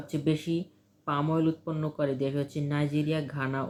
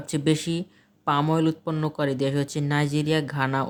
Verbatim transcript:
সবচেয়ে বেশি palm oil উৎপন্ন করে দেশ হচ্ছে নাইজেরিয়া, ঘানা